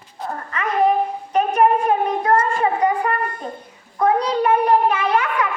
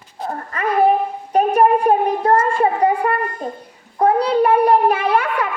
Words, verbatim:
आहे त्यांच्याविषयी मी दोन शब्द सांगते. कोणी लढले न्यायासाठी